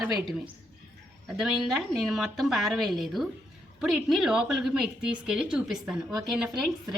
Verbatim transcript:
పారవేయటమే. అర్థమైందా? నేను మొత్తం పారవేయలేదు. ఇప్పుడు వీటిని లోపలికి మీకు తీసుకెళ్ళి చూపిస్తాను. ఓకేనా ఫ్రెండ్స్?